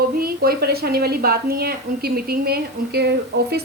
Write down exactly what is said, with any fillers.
वो भी कोई परेशानी वाली बात नहीं है। उनकी मीटिंग में, उनके ऑफिस